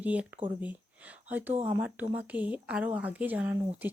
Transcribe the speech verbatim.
React করবে। হয়তো আমার তোমাকে আরও আগে জানানো উচিত